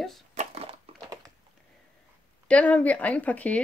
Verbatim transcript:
Dann haben wir ein Paket